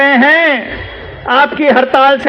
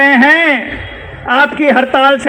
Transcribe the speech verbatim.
हैं आपकी हड़ताल से